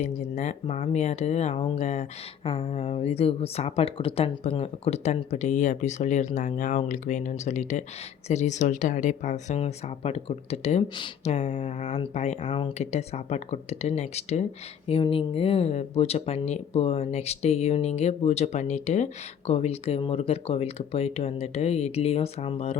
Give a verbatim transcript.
செஞ்சிருந்தேன். மாமியார் அவங்க இது சாப்பாடு கொடுத்து அனுப்புங்க கொடுத்து அனுப்புடி அப்படி சொல்லியிருந்தாங்க அவங்களுக்கு வேணும்னு சொல்லிட்டு. சரி சொல்லிட்டு அப்படியே பசங்க சாப்பாடு கொடுத்துட்டு அந்த பைய அவங்கக்கிட்ட சாப்பாடு கொடுத்துட்டு நெக்ஸ்ட்டு ஈவினிங்கு பூஜை பண்ணி பூ நெக்ஸ்ட் டே ஈவினிங்கு பூஜை பண்ணிவிட்டு கோவிலுக்கு முருகர் கோவிலுக்கு போயிட்டு வந்துட்டு இட்லியும் சாம்பாரும்